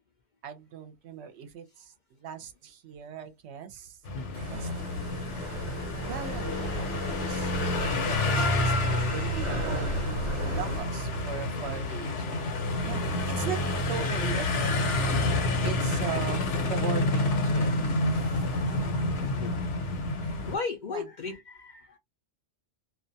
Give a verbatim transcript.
I don't remember if it's last year, I guess. Last year. Yeah, yeah, yeah. Because because they really uh, block us for for the yeah. It's not totally different. It's uh for Why why yeah. treat